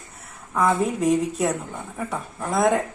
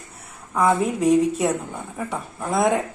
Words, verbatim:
ആവിയിൽ വേവിക്കുക എന്നുള്ളതാണ് കേട്ടോ. വളരെ